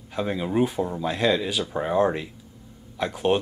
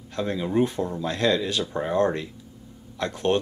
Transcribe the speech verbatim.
Having a roof over my head is a priority. I clothe